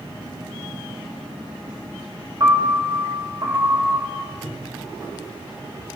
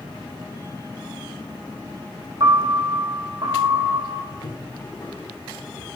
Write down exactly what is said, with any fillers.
(no speech)